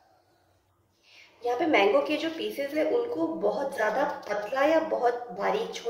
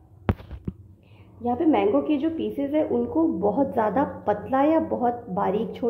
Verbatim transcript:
यहाँ पे मैंगो के जो पीसेस है उनको बहुत ज़्यादा पतला या बहुत बारीक छोटा